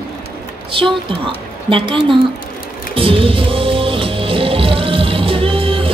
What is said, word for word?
ショート中野。